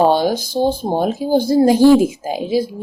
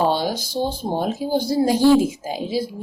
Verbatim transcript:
और so small कि वो उस दिन नहीं दिखता है. It is